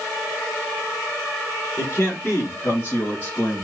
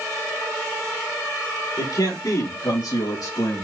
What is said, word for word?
"It can't be," Conseil exclaimed.